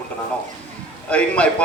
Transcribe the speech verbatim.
అనుకుంటున్నాను. ఇంకా